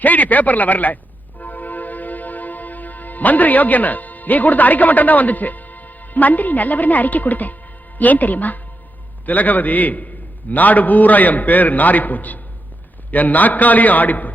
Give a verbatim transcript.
செய்தி பேப்பர்ல வரல. மந்திரி யோகியன் நீ கொடுத்த அறிக்கை மட்டும் தான் வந்துச்சு. மந்திரி நல்லவர்னு அறிக்கை கொடுத்தேன். ஏன் தெரியுமா? திலகவதி, நாடு பூரா என் பேரு நாரி போச்சு, என் நாக்காலியும் ஆடி போச்சு.